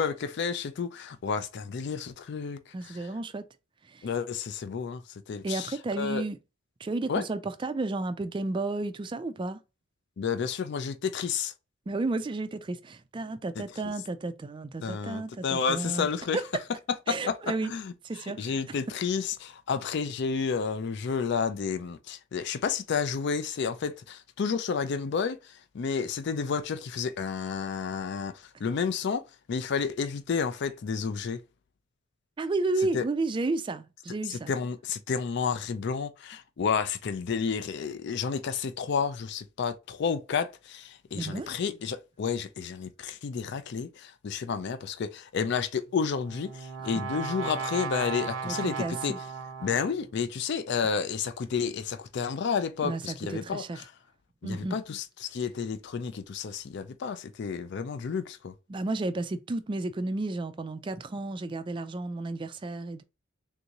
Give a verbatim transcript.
avec les flèches et tout. Ouais, c'était un délire ce truc. Ouais, c'était vraiment chouette. Ouais, c'est c'est beau, hein. C'était. Et après, t'as Euh, eu... tu as eu des ouais, consoles portables, genre un peu Game Boy, tout ça, ou pas? bien, bien sûr, moi j'ai eu Tetris. Bah oui, moi aussi j'ai eu Tetris. Ta ta ta ta Tetris. ta ta ta ta ta Euh, ta ta ta ouais, c'est ça ta. le truc. Ah oui, c'est sûr. J'ai eu Tetris. Après, j'ai eu euh, le jeu là des. des- Je sais pas si t'as joué. C'est en fait toujours sur la Game Boy, mais c'était des voitures qui faisaient un... le même son, mais il fallait éviter en fait des objets. Ah oui, oui, oui, oui, C'était oui, j'ai eu ça. J'ai eu ça. c'était en c'était en noir et blanc. Ouah, c'était le délire. Et j'en ai cassé trois, je sais pas, trois ou quatre. Et j'en ai Ouais. pris, et j'en- ouais, j'- et j'en ai pris des raclés de chez ma mère parce que elle me l'a acheté aujourd'hui et deux jours après, ben, elle est- la Elle console était était pétée. cassée. Ben oui, mais tu sais, euh, et ça coûtait, et ça coûtait un bras à Ouais, l'époque ça parce a qu'il y coûté avait très pas, cher. il y avait pas Mhm. tout, ce tout ce qui était électronique et tout ça. S'il y avait pas, c'était vraiment du luxe, quoi. Bah moi, j'avais passé toutes mes économies, genre pendant quatre ans, j'ai gardé l'argent de mon anniversaire et de